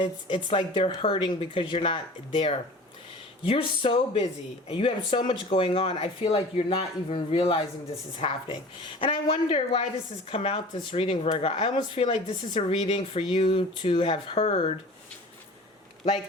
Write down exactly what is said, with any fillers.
It's, it's like they're hurting because you're not there. You're so busy and you have so much going on. I feel like you're not even realizing this is happening. And I wonder why this has come out, this reading, Virgo. I almost feel like this is a reading for you to have heard. Like,